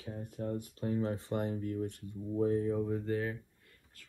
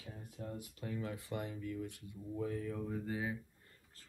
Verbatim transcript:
podcast. I was playing my Flying V, which is way over there. It's